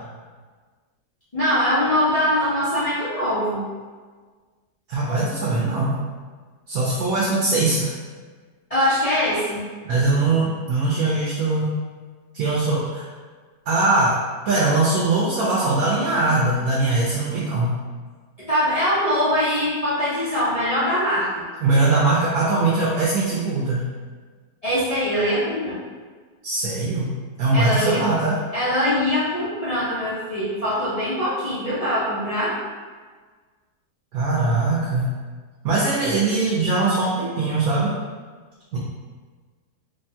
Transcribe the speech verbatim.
Não, é um novo da, um lançamento novo. Rapaz, não tô sabendo não. Só se for o S vinte e seis. Eu acho que é esse. Mas eu não, eu não tinha visto que lançou. Ah, pera, lançou o novo Salvação da linha A, da, da linha S, eu não vi não. Tá, é um novo aí, competição, melhor da marca. O melhor da marca atualmente é o S vinte e cinco Ultra. Esse daí, ela é com Sério? É um mais celular, tá? Ela ia comprando, meu filho. Faltou bem pouquinho, viu, pra ela comprar. Caraca. Mas ele, ele já lançou há um tempinho, sabe?